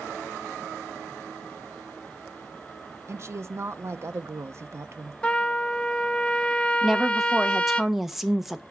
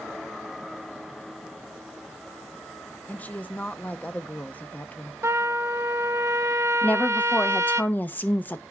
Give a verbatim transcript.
And she is not like other girls at that drink. Never before had Tonya seen such